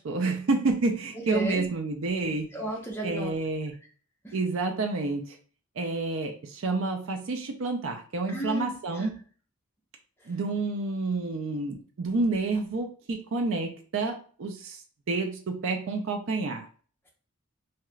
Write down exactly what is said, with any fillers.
que eu Aham. mesma me dei, O autodiagnóstico. eh exatamente. Eh, chama fascite plantar, que é uma Ah, inflamação tá. de um de um nervo que conecta os dedos do pé com o calcanhar.